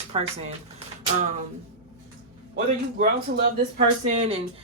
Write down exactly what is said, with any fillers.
person. Um, whether you've grown to love this person and